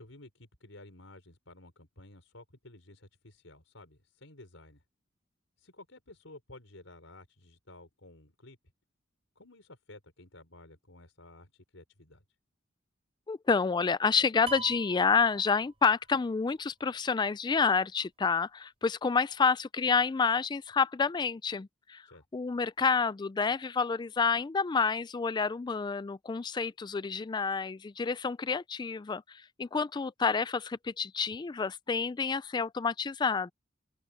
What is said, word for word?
Eu vi uma equipe criar imagens para uma campanha só com inteligência artificial, sabe? Sem designer. Se qualquer pessoa pode gerar arte digital com um clipe, como isso afeta quem trabalha com essa arte e criatividade? Então, olha, a chegada de I A já impacta muitos profissionais de arte, tá? Pois ficou mais fácil criar imagens rapidamente. Certo. O mercado deve valorizar ainda mais o olhar humano, conceitos originais e direção criativa, enquanto tarefas repetitivas tendem a ser automatizadas.